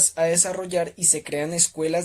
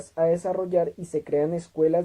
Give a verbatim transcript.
a desarrollar y se crean escuelas